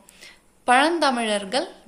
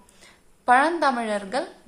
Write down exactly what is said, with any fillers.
பழந்தமிழர்கள்